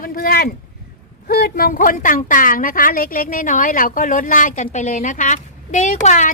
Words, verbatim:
เพื่อนๆพืชมงคลต่างๆนะคะเล็กๆน้อยๆเราก็ลดละกันไปเลยนะคะดีกว่า